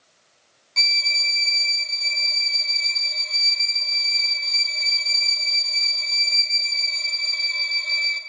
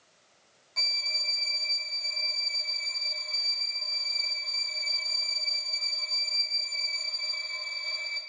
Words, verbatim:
(no speech)